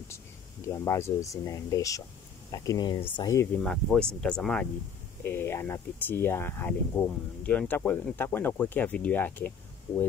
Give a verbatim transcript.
ndio ambazo zinaendeshwa. Lakini sasa hivi MacVoice mtazamaji e, anapitia hali ngumu. Ndio nitakwenda kuwekea video yake uweze